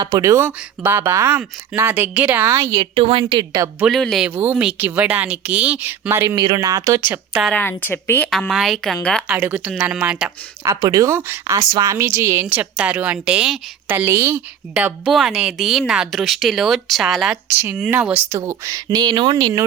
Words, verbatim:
అప్పుడు బాబా, నా దగ్గర ఎటువంటి డబ్బులు లేవు మీకు ఇవ్వడానికి, మరి మీరు నాతో చెప్తారా అని చెప్పి అమాయకంగా అడుగుతుందన్నమాట. అప్పుడు ఆ స్వామీజీ ఏం చెప్తారు అంటే, తల్లి, డబ్బు అనేది నా దృష్టిలో చాలా చిన్న వస్తువు. నేను నిన్ను